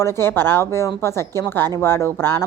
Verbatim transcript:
చే పరాభవింప సఖ్యము కానివాడు ప్రాణం